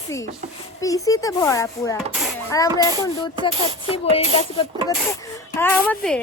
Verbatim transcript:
পিসিতে ভরা পুরা। আর আমরা এখন দুধ চা খাচ্ছি বইয়ের কাছে করতে করতে। আর আমাদের